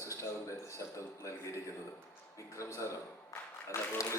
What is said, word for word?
സിസ്റ്റാറിൻ്റെ ശബ്ദം നൽകിയിരിക്കുന്നത് വിക്രം സാറാണ്.